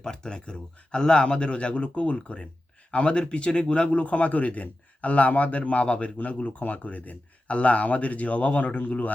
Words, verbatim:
প্রার্থনা করব। আল্লাহ আমাদের রোজাগুলো কবুল করেন, আমাদের পিছনে গুনাহগুলো ক্ষমা করে দেন। আল্লাহ আমাদের মা বাবার গুনাহগুলো ক্ষমা করে দেন। আল্লাহ আমাদের যে অভাব অনটনগুলো